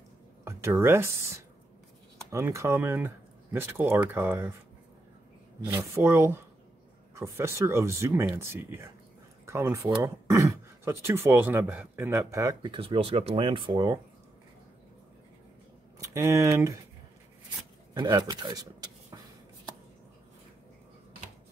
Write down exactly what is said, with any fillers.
A Duress, uncommon, Mystical Archive. And then a foil, Professor of Zoomancy, common foil. So that's two foils in that in that pack because we also got the land foil and an advertisement.